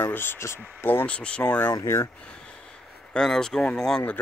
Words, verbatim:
I was just blowing some snow around here, and I was going along the